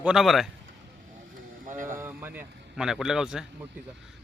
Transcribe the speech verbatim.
कोणावर आहे? मन्या. मन्या कुठल्या गावचं आहे? मोठीचा.